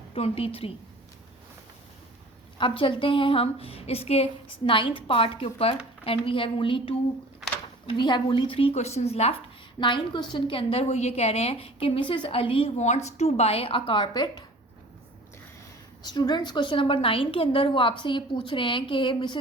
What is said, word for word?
Twenty three. अब चलते हैं हम इसके नाइन्थ पार्ट के ऊपर and we have only to we have only three questions left. Ninth question के अंदर वो ये कह रहे हैं कि Mrs Ali wants to bye a carpet. Students question number nine के अंदर वो आपसे ये पूछ रहे हैं कि मिसेस